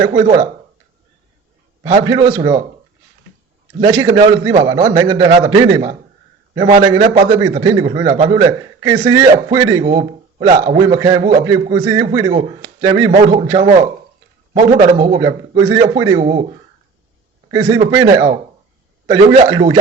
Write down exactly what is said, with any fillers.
ခွေးသွားတာဘာဖြစ်လို့ဆိုတော့လက်ရှိခင်ဗျားတို့သိပါပါနော်နိုင်ငံတကာသတင်းတွေမှာမြန်မာနိုင်ငံနဲ့ပတ်သက်ပြီးသတင်းတွေကိုလွှင့်တာဘာဖြစ်လဲကေစီရေးအဖွေးတွေကိုဟုတ်လားအဝေမခံဘူးအပြည့်ကေစီရေးအဖွေးတွေကိုပြန်ပြီးမောက်ထုတ်ချမ်းတော့မောက်ထုတ်တာတော့မဟုတ်ဘူးဗျာကေစီရေးအဖွေးတွေကိုကေစီမပေးနိုင်အောင်တရုတ်ရအလို